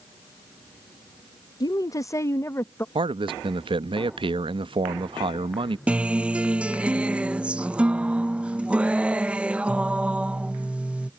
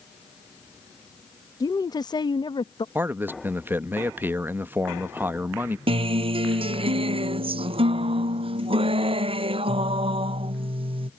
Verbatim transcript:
You mean to say you never thought part of this benefit may appear in the form of higher money? It's a long way home.